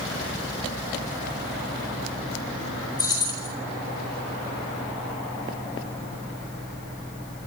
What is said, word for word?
(no speech)